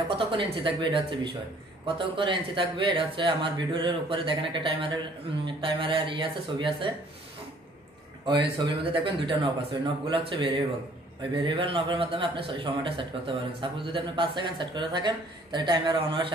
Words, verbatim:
কতক্ষণ এনসি থাকবে এটা হচ্ছে বিষয়, কতক্ষণ এনসি থাকবে এটা হচ্ছে আমার ভিডিওর উপরে দেখেন একটা টাইমারের টাইমারের ইয়ে আছে, ছবি আছে। ওই ছবির মধ্যে দেখবেন দুইটা নব আছে, ওই নবগুলো হচ্ছে ভেরিয়েবল। ওই ভেরিয়েবল নবের মাধ্যমে আপনি সময়টা সেট করতে পারেন। সাপোজ যদি আপনি পাঁচ সেকেন্ড সেট করে থাকেন তাহলে টাইমার অন হওয়ার